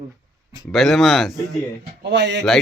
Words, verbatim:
বাইলে মাছ light